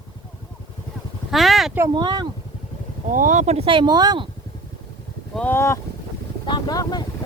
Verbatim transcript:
ฮะเจ้ามองโอ้เพิ่นใส่มองโอ้ตามดอกมั้ย